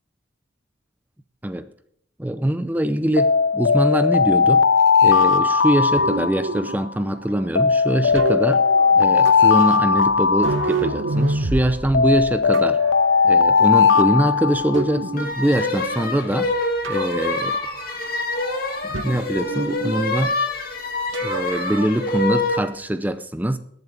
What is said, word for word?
Evet. E, Onunla ilgili uzmanlar ne diyordu? E, şu yaşa kadar, yaşları şu an tam hatırlamıyorum. Şu yaşa kadar e, siz onunla annelik babalık yapacaksınız. Şu yaştan bu yaşa kadar e, onun oyun arkadaşı olacaksınız. Bu yaştan sonra da e, ne yapacaksınız? Onunla e, belirli konuları tartışacaksınız.